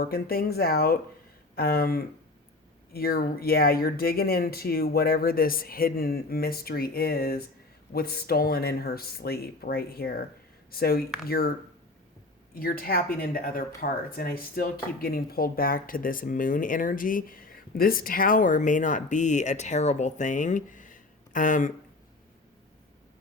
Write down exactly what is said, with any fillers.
working things out. Um, you're, yeah, you're digging into whatever this hidden mystery is with stolen in her sleep right here. So you're, you're tapping into other parts. And I still keep getting pulled back to this moon energy. This tower may not be a terrible thing. Um,